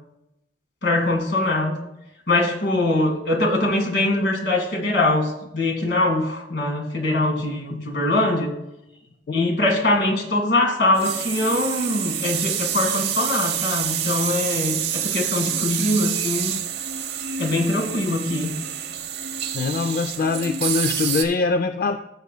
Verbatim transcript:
para ar-condicionado. Mas, tipo, eu, eu também estudei em Universidade Federal, estudei aqui na U F, na Federal de, de Uberlândia, e praticamente todas as salas tinham é, de, é, ar-condicionado, sabe? Então, é, essa questão de frio, assim, é bem tranquilo aqui. É, na universidade, quando eu estudei, era bem